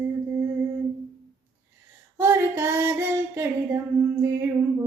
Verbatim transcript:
ஒரு காதல் கடிதம் விழும்